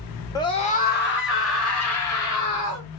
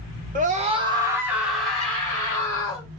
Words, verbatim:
Ah!